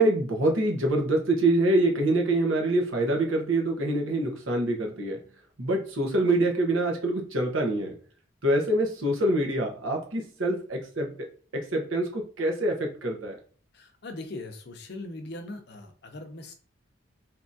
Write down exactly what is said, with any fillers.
एक बहुत ही ज़बरदस्त चीज़ है, ये कहीं न कहीं हमारे लिए फ़ायदा भी करती है, तो कहीं न कहीं नुकसान भी करती है। बट सोशल मीडिया के बिना आजकल कुछ चलता नहीं है। तो ऐसे में सोशल मीडिया आपकी सेल्फ एक्सेप्ट एक्सेप्टेंस को कैसे अफ़ेक्ट करता है? हाँ, देखिए सोशल मीडिया ना अ, अगर मैं